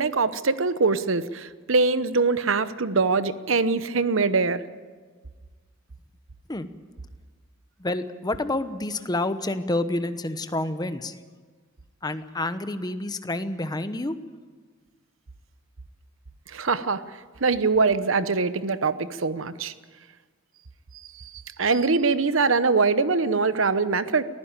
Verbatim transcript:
Like obstacle courses, planes don't have to dodge anything midair. Well, what about these clouds and turbulence and strong winds? And angry babies crying behind you? Haha, now you are exaggerating the topic so much. Angry babies are unavoidable in all travel methods.